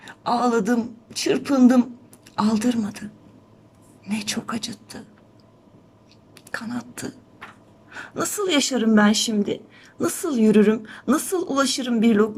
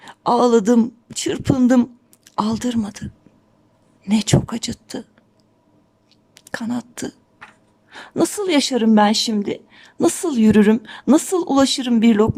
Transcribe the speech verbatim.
Ağladım, çırpındım, aldırmadı. Ne çok acıttı, kanattı. Nasıl yaşarım ben şimdi? Nasıl yürürüm? Nasıl ulaşırım bir lokma?